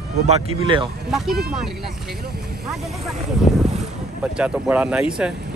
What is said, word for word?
वो बाकी भी ले आओ, बाकी भी सामान। बच्चा तो बड़ा नाइस है।